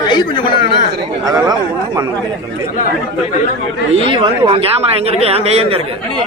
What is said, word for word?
அதெல்லாம் ஒன்றும் பண்ண முடியாது. நீ வந்து உன் கேமரா எங்க இருக்கு, என் கை எங்க இருக்கு?